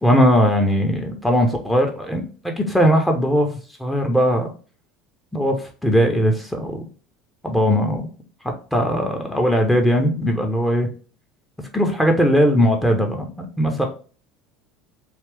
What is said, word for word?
وانا يعني طبعا صغير، يعني اكيد فاهم اي حد هو في صغير بقى، هو في ابتدائي لسه او حضانه او حتى اول اعدادي، يعني بيبقى اللي هو ايه، تفكيره في الحاجات اللي هي المعتاده بقى مثلا.